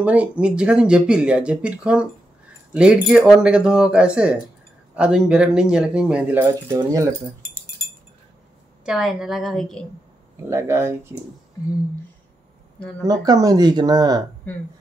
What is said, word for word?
माने मिद जगह दिन जपिल लिया जपिल खन लेट के ऑन रखे दो कैसे आदो इन बेरे नहीं nyala नहीं मेहंदी लगा छुटे वाली nyala पे चावाई ना लगा हुई क्या लगा हुई क्या नौका मेहंदी क्या ना